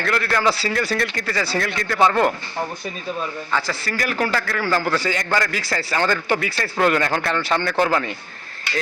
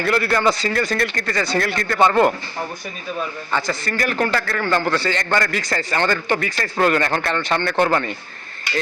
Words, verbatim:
এগুলো যদি আমরা সিঙ্গেল সিঙ্গেল কিনতে চাই সিঙ্গেল কিনতে পারবো? অবশ্যই নিতে পারবেন। আচ্ছা, সিঙ্গেল কোনটা কিরকম দাম পড়তেছে? একবারে বিগ সাইজ, আমাদের তো বিগ সাইজ প্রয়োজন এখন, কারণ সামনে কোরবানি।